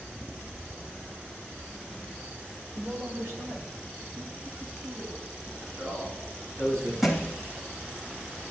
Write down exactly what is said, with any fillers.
You don't understand. After all, those who